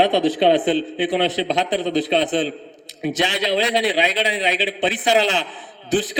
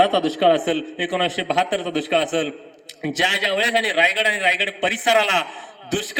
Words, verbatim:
चा दुष्काळ असेल, एकोणीसशे बहात्तरचा दुष्काळ असेल, ज्या ज्या वेळेस आणि रायगड आणि रायगड परिसराला दुष्काळ